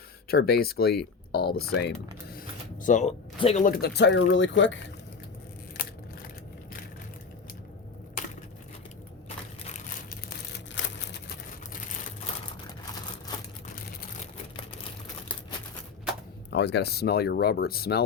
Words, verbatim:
which are basically all the same. So, take a look at the tire really quick. Always got to smell your rubber. It smells